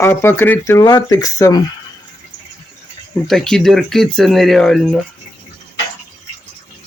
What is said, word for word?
А покрити латексом такі дірки – це нереально.